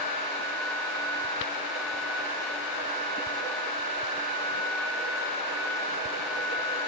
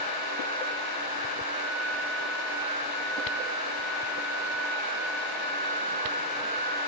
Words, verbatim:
(no speech)